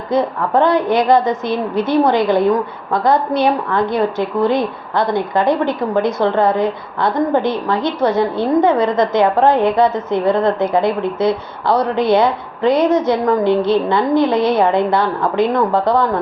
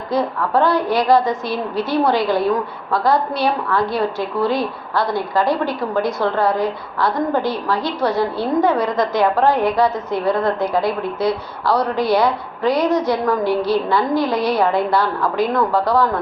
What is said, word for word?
அபரா ஏகாதசியின் விதிமுறைகளையும் மகாத்மியம் ஆகியவற்றை கூறி அதனை கடைபிடிக்கும்படி சொல்றாரு. அதன்படி மகித்வஜன் இந்த விரதத்தை அபரா ஏகாதசி விரதத்தை கடைபிடித்து அவருடைய பிரேத ஜென்மம் நீங்கி நன்னிலையை அடைந்தான் அப்படின்னு பகவான்